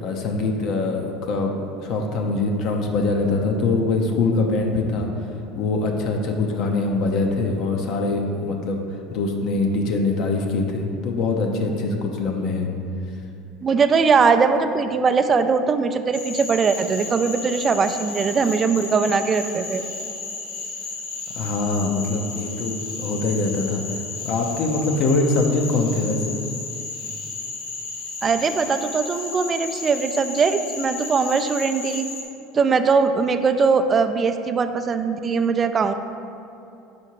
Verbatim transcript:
अ, संगीत अ, का शौक था मुझे, ड्रम्स बजा लेता था, तो वही स्कूल का बैंड भी था। वो अच्छा अच्छा कुछ गाने हम बजाए थे और सारे मतलब दोस्त ने, टीचर ने तारीफ की थे, तो बहुत अच्छे अच्छे से कुछ लम्हे हैं। मुझे तो याद है, वो जो पीटी वाले सर थे वो तो हमेशा तेरे पीछे पड़े रहते थे, कभी भी तुझे शाबाशी नहीं देते थे, हमेशा मुर्गा बना के रखते थे। हाँ मतलब ये तो होता ही रहता था। आपके मतलब फेवरेट सब्जेक्ट कौन थे वैसे? अरे पता तो था तुमको मेरे फेवरेट सब्जेक्ट, मैं तो कॉमर्स स्टूडेंट थी। तो मैं तो मेरे को तो बीएसटी बहुत पसंद थी, मुझे अकाउंट